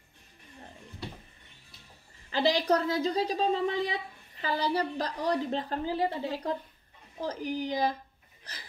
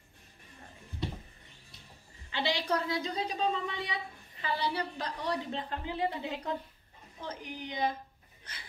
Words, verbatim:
Ada ekornya juga, coba mama lihat. Palanya, oh di belakangnya lihat ada ekor. Oh iya.